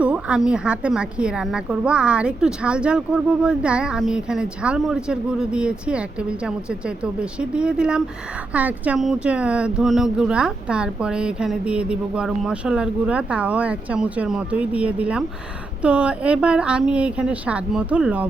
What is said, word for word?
আমি হাতে মাখিয়ে রান্না করব। আর একটু ঝাল ঝাল করব বলতে আমি এখানে ঝাল মরিচের গুঁড়ো দিয়েছি এক টেবিল চামচের চাইতেও বেশি, দিয়ে দিলাম এক চামচ ধনে গুঁড়া, তারপরে এখানে দিয়ে দিব গরম মশলার গুঁড়া, তাও এক চামচের মতোই দিয়ে দিলাম। তো এবার আমি এখানে স্বাদ মতো লবণ